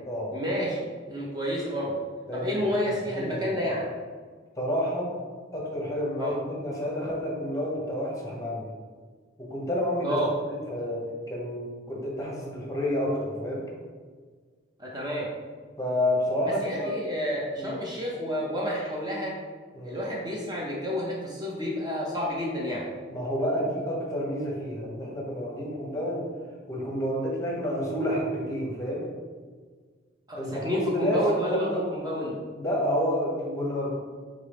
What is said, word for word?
اه. ماشي، امم كويسه برضو. طب ايه تمام. المميز فيها المكان ده يعني؟ صراحة أكتر حاجة مميزة اه. إن أنا ساعتها خدنا الكومباوند بتاع واحد صاحب عمي، وكنت أنا وعمي بس اه. كمان، فكان كنت أنت حاسس بالحرية أكتر، فاهم؟ آه، تمام. فبصراحة بس كان. يعني آه، مم. شرم الشيخ و- وما حولها، مم. الواحد بيسمع ان الجو هناك في الصيف بيبقى صعب جدا يعني. ما هو بقى دي أكتر ميزة فيها، إن إحنا كنا واخدين كومباوند، والكومباوندات هناك معزولة حبتين، فاهم؟ آه، أنت في ساكنين في وسط ناس الكومباوند ولا واخدين اه. كومباوند؟ لا، هو كنا